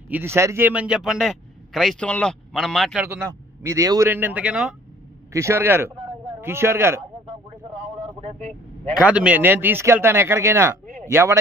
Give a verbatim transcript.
ఇది సరిచేయమని చెప్పండి. క్రైస్తవంలో మనం మాట్లాడుకుందాం. మీది ఏ ఊరండి ఇంతకేనో? కిషోర్ గారు కిషోర్ గారు కాదు, నేను తీసుకెళ్తాను ఎక్కడికైనా. ఎవడ